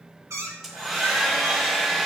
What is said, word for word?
(no speech)